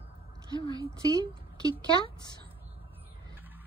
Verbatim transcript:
All right, see, Kit Kats.